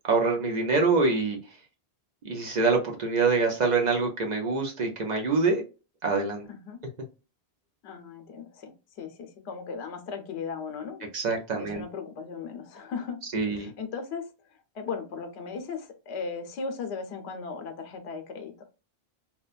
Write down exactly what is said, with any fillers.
ahorrar mi dinero y y si se da la oportunidad de gastarlo en algo que me guste y que me ayude, adelante. Ajá. Ah, entiendo, sí, sí, sí, sí, como que da más tranquilidad a uno, ¿no? Es una Exactamente. preocupación menos. Sí, Entonces, eh, bueno, por lo que me dices, eh, sí usas de vez en cuando la tarjeta de crédito.